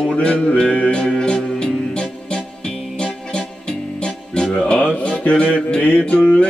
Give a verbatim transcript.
Ühe askel, et nii tulle